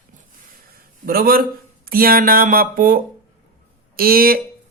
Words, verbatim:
બરોબર, ત્યાં નામ આપો એ